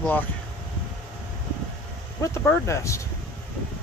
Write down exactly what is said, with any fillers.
block with the bird nest.